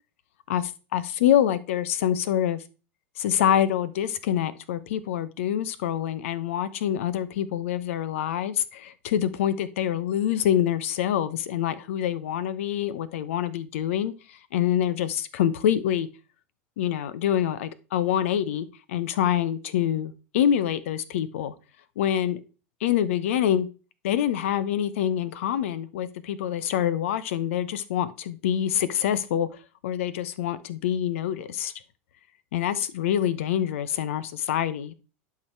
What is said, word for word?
I f I feel like there's some sort of societal disconnect where people are doom scrolling and watching other people live their lives to the point that they are losing their selves and, like, who they wanna be, what they wanna be doing, and then they're just completely, you know, doing a like, a one eighty and trying to emulate those people, when in the beginning, they didn't have anything in common with the people they started watching, they just want to be successful or they just want to be noticed, and that's really dangerous in our society.